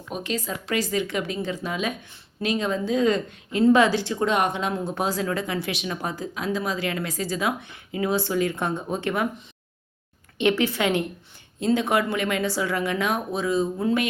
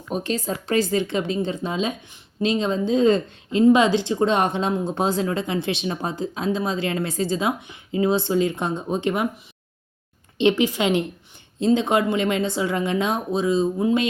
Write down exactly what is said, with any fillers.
Okay, surprise இருக்குது அப்படிங்கிறதுனால நீங்கள் வந்து இன்ப அதிர்ச்சி கூட ஆகலாம் உங்கள் பர்சனோட கன்ஃபெஷனை பார்த்து. அந்த மாதிரியான மெசேஜ் தான் யூனிவர்ஸ் சொல்லியிருக்காங்க. ஓகேவா? எபிஃபேனி இந்த கார்டு மூலமா என்ன சொல்கிறாங்கன்னா, ஒரு உண்மையை